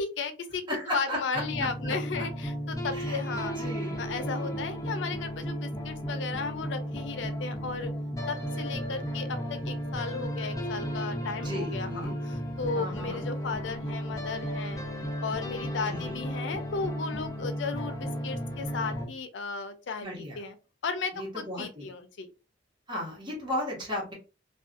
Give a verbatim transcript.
ठीक है, किसी की बात मान ली आपने तो तब से हाँ अ, जी। ऐसा होता है कि हमारे घर पे जो बिस्किट्स वग़ैरह हैं वो रखे ही रहते हैं और तब से लेकर के अब तक एक साल हो गया, एक साल का टाइम जी। हो गया हाँ। तो हाँ, मेरे जो हाँ। फ़ादर हैं, मदर हैं और मेरी दादी भी हैं, तो वो लोग ज़रूर बिस्किट्स के साथ ही अ, चाय पीते बढ़िया। हैं और मैं तो ये तो खुद बहुत पीती ही हूँ। जी। हाँ, ये तो बहुत अच्छा आपने